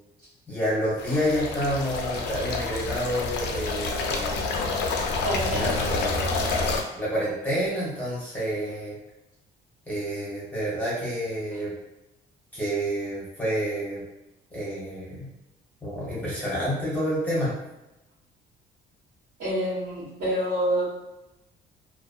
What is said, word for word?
Y a los días ya estábamos empezados eh, la, la cuarentena, entonces eh, de verdad que, que fue eh, como impresionante todo el tema. Em, pero